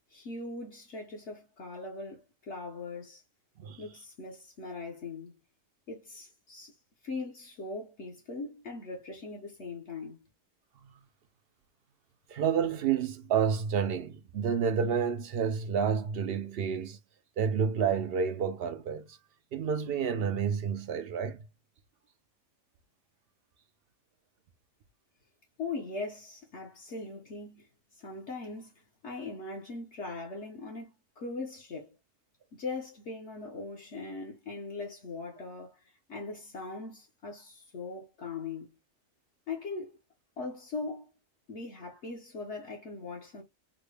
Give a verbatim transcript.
Huge stretches of colorful flowers looks mesmerizing. It's feels so peaceful and refreshing at the same time. Flower fields are stunning. The Netherlands has large tulip fields that look like rainbow carpets. It must be an amazing sight, right? Oh, yes, absolutely. Sometimes I imagine traveling on a cruise ship, just being on the ocean, endless water, and the sounds are so calming. I can also be happy so that I can watch some.